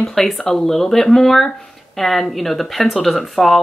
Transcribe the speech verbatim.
in place a little bit more, and you know, the pencil doesn't fall